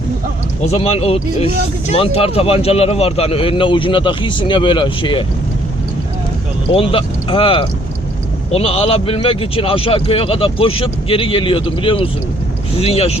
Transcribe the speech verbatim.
O zaman o e, mantar tabancaları vardı hani önüne ucuna takıyorsun ya böyle şeye. Onda ha onu alabilmek için aşağı köye kadar koşup geri geliyordum biliyor musun? Sizin yaş